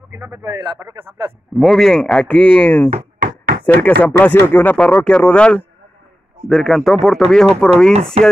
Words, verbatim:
Kilómetro de la parroquia San Plácido. Muy bien, aquí cerca de San Plácido, que es una parroquia rural del cantón Puerto Viejo, provincia de